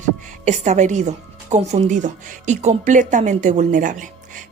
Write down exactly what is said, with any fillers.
Estaba herido, confundido y completamente vulnerable.